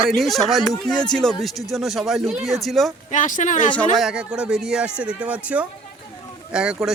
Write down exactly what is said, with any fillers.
সবাই লুকিয়ে ছিল, বৃষ্টির জন্য সবাই লুকিয়ে ছিল, সবাই এক এক করে বেরিয়ে আসছে, দেখতে পাচ্ছ এক এক করে